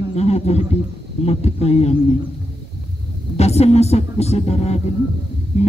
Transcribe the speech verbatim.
කහ කොහටි මතකයි යන්නේ. දසමසක් කුස දරාගෙන